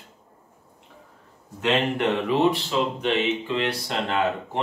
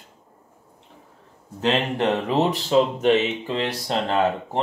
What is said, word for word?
then the roots of the equation are